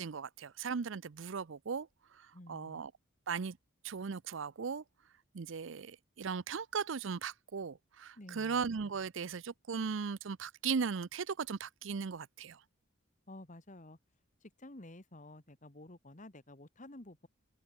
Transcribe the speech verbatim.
것 같아요. 사람들한테 물어보고 어 음. 많이 조언을 구하고 인제 이런 평가도 좀 받고 네. 그러는 거에 대해서 쪼끔 좀 바뀌는 태도가 좀 바뀌는 것 같아요. 어 맞아요. 직장 내에서 내가 모르거나 내가 못하는 부분